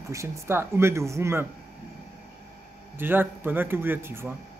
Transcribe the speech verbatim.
prochaine star ou même de vous-même. Déjà pendant que vous êtes vivant.